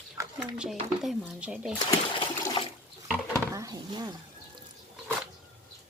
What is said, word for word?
Manjay, tay manjay deh. Ah, na.